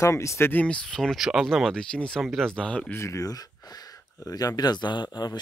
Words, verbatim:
tam istediğimiz sonucu alınamadığı için insan biraz daha üzülüyor. Yani biraz daha